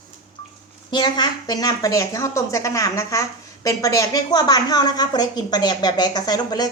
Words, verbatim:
นี่นะคะเป็นน้ำปลาแดกที่เขาต้มใส่กระน้ำนะคะเป็นปลาแดกในขั้วบานเฮานะคะพอได้กินปลาแดกแบบใดก็ใส่ลงไปเลย